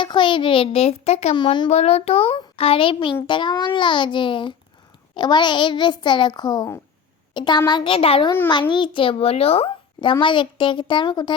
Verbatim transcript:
দেখো এই রেড ড্রেসটা কেমন বলো তো, আর এই পিঙ্কটা কেমন লাগছে। এবার এই ড্রেসটা দেখো, এটা আমাকে দারুণ মানিয়েছে বলো। জামা দেখতে দেখতে আমি কোথায়